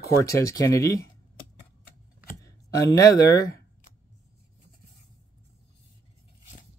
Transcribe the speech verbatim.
Cortez Kennedy, another